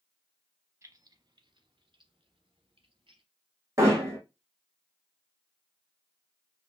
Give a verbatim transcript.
(no speech)